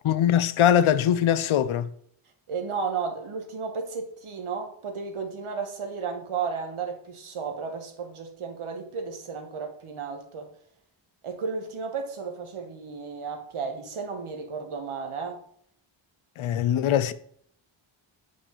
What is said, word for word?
Con una scala da giù fino a sopra? E no, no, l'ultimo pezzettino potevi continuare a salire ancora e andare più sopra per sporgerti ancora di più ed essere ancora più in alto. E quell'ultimo pezzo lo facevi a piedi, se non mi ricordo male, eh. Eh, allora sì.